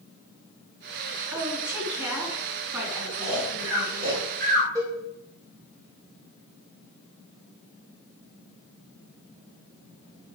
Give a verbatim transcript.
Oh, take care, cried Elephant.